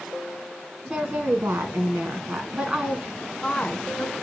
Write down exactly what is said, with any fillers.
They're very bad in America, but I have tried to look